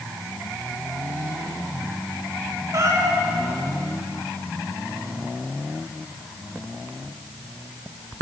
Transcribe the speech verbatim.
(no speech)